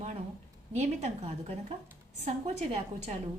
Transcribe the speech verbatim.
నిర్మాణం నియమితం కాదు కనుక సంకోచ వ్యాకోచాలు